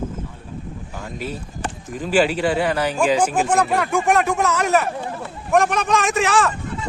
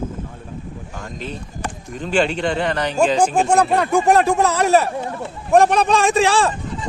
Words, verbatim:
பாண்டி திரும்பி அடிக்கிறாரு. ஆனா இங்க சிங்கிள் சிங்கிள்